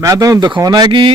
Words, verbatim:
ਮੈਂ ਤੁਹਾਨੂੰ ਦਿਖਾਉਣਾ ਕਿ